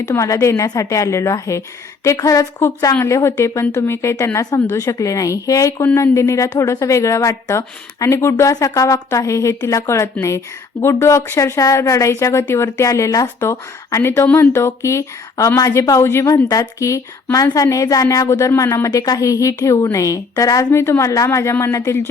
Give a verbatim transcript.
तुम्हाला देण्यासाठी आलेलो आहे ते खरंच खूप चांगले होते, पण तुम्ही काही त्यांना समजू शकले नाही। हे ऐकून नंदिनीला थोडंसं वेगळं वाटतं आणि गुड्डू असा का वागतो आहे हे तिला कळत नाही। गुड्डू अक्षरशः रडाईच्या गतीवरती आलेला असतो आणि तो म्हणतो की माझे भाऊजी म्हणतात की माणसाने जाण्या अगोदर मनामध्ये काहीही ठेवू नये, तर आज मी तुम्हाला माझ्या मनातील